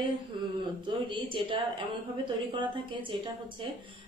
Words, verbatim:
তৈরি, যেটা এমন ভাবে তৈরি করা থাকে যেটা হচ্ছে